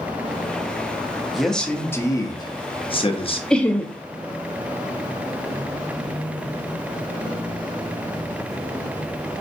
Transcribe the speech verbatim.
Yes, indeed, said his...